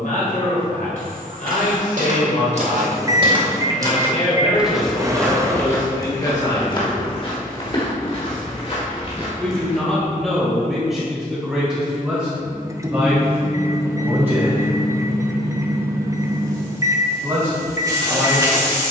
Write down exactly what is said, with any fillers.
Matter of fact, I stay online and I care very little about others because I do. We do not know which is the greatest blessing, life or death. Blessing, life